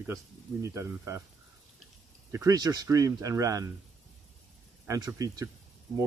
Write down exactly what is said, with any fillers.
because we need that in F A F. The creature screamed and ran. Entropy took